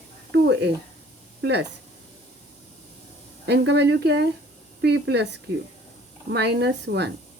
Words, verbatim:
to A plus N का value क्या है, P plus Q minus one